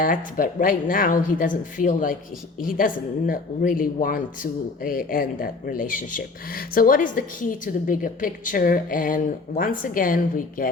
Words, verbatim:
that, but right now he doesn't feel like he, he doesn't really want to uh, end that relationship. So what is the key to the bigger picture? And once again, we get